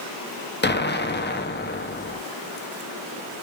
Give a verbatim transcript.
(no speech)